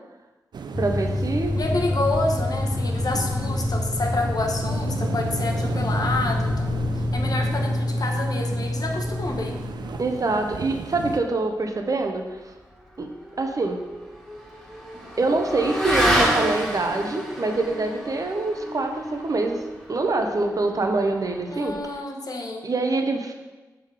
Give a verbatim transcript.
Travesti. E é perigoso, né? Assim, eles assustam, se sai pra rua assusta, pode ser atropelado. Então é melhor ficar dentro de casa mesmo. E eles acostumam bem. Exato. E sabe o que eu tô percebendo? Assim, eu não sei se ele está na idade, mas ele deve ter uns quatro, cinco meses, no máximo, pelo tamanho dele, assim. Hum, sim. E aí ele